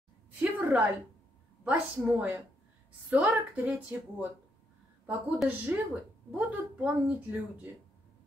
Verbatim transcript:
Февраль, восьмое, сорок третий год. Покуда живы, будут помнить люди.